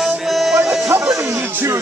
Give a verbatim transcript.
By the company he chooses.